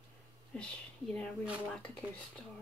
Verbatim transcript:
It's, you know, real like a ghost story.